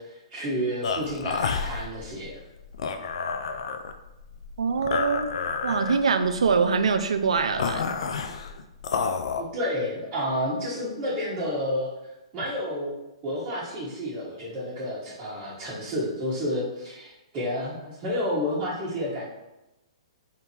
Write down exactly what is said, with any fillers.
去附近看看那些。哦，哇，听起来不错，我还没有去过爱尔兰。对啊、呃就是那边的蛮有文化气息的，我觉得那个呃城市都是给人很有文化气息的感觉。